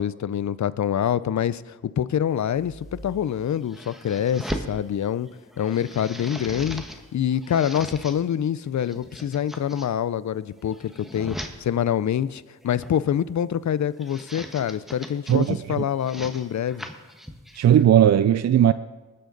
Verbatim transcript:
talvez também não tá tão alta, mas o poker online super tá rolando, só cresce, sabe? É um, é um mercado bem grande. E, cara, nossa, falando nisso, velho, eu vou precisar entrar numa aula agora de poker que eu tenho semanalmente. Mas, pô, foi muito bom trocar ideia com você, cara. Espero que a gente possa se falar lá logo em breve. Show de bola, velho. Gostei demais.